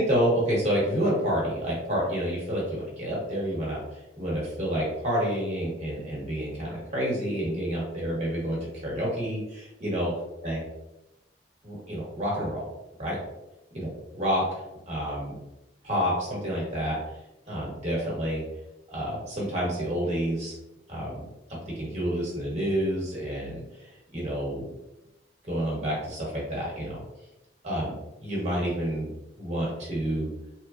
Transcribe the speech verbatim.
Though, okay, so like if you want to party, like part, you know, you feel like you want to get up there, you wanna you wanna feel like partying and and being kind of crazy and getting up there, maybe going to karaoke, you know, and r- you know, rock and roll, right? You know, rock, um, pop, something like that. Um, definitely. Uh, sometimes the oldies. Um, I'm thinking Huey Lewis in the News, and you know, going on back to stuff like that. You know, um, you might even want to